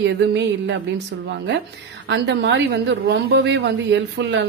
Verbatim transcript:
எதுவுமே இல்லை அப்படின்னு சொல்லுவாங்க. அந்த மாதிரி வந்து ரொம்பவே வந்து ஹெல்ப்ஃபுல்லா